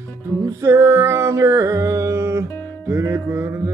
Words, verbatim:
Tú serás ángel, te recuerdo.